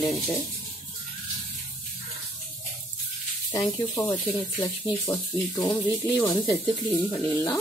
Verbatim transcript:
అంటే thank you for வாட்சிங். It's Lakshmi for sweet home. Weekly once எடுத்து க்ளீன் பண்ணிடலாம்.